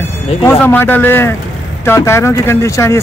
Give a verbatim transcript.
कौन सा मॉडल है, टायरों की कंडीशन, ये